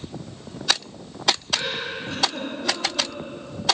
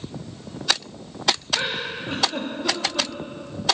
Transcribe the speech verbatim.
(no speech)